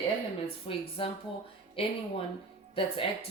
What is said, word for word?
elements. For example, anyone that's active